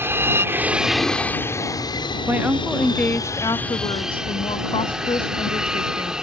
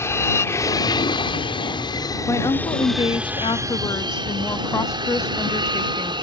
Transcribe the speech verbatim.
My uncle engaged afterwards in more prosperous undertakings.